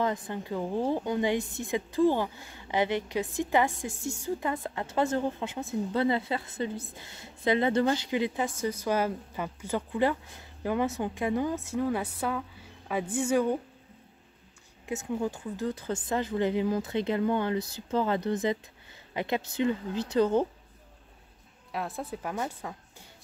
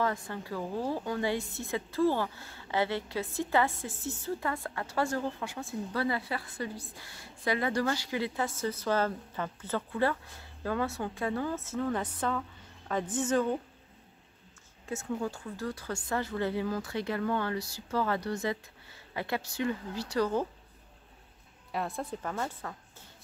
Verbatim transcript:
à cinq euros. On a ici cette tour avec six tasses et six sous-tasses à trois euros. Franchement, c'est une bonne affaire celui-ci. Celle-là, dommage que les tasses soient, enfin plusieurs couleurs, mais vraiment sont canon. Sinon, on a ça à dix euros. Qu'est-ce qu'on retrouve d'autre? Ça, je vous l'avais montré également, hein, le support à dosette à capsule, huit euros. Ah, ça, c'est pas mal ça.